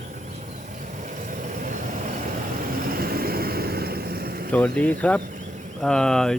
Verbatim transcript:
สวัสดีครับ